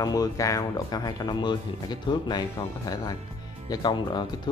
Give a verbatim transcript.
năm mươi cao, độ cao hai trăm năm mươi thì cái thước này còn có thể là gia công kích thước